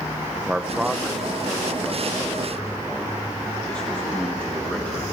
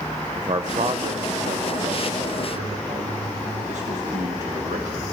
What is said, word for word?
Our plot.